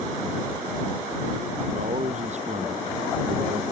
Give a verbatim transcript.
Arroz e espinafre.